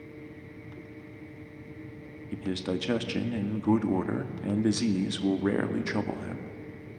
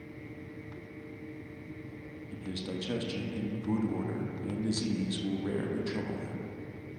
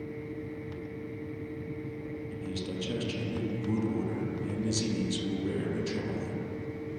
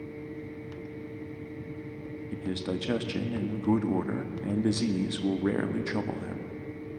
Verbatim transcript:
His digestion in good order, and disease will rarely trouble him.